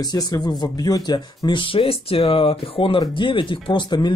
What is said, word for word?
То есть, если вы вобьете ми шесть, Honor девять, их просто миллион.